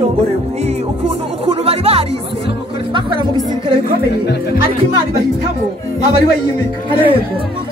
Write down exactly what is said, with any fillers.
ukuntu ukuntu bari barize bakora mu gisirikare bikomeye ariko Imana ibahitamo abari bayimika.